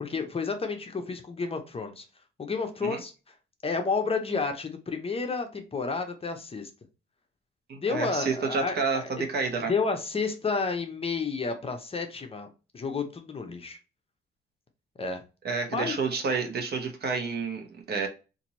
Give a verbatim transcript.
Porque foi exatamente o que eu fiz com o Game of Thrones. O Game of Thrones uhum. é uma obra de arte do primeira temporada até a sexta. Deu é, a, a sexta já fica, tá decaída, né? Deu a sexta e meia pra sétima, jogou tudo no lixo. É. É, que Mas... deixou, de sair, deixou de ficar em... É,